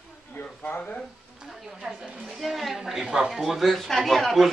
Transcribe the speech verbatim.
Your father? Οι παππούδες, ο παππούς